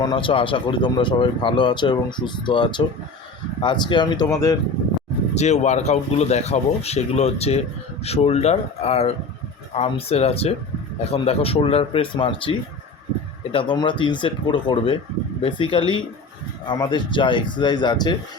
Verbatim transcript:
কেমন আছো? আশা করি তোমরা সবাই ভালো আছো এবং সুস্থ আছো। আজকে আমি তোমাদের যে ওয়ার্কআউটগুলো দেখাবো সেগুলো হচ্ছে শোল্ডার আর আর্মসের আছে। এখন দেখো শোল্ডার প্রেস মারছি, এটা তোমরা তিন সেট করে করবে। বেসিক্যালি আমাদের যা এক্সারসাইজ আছে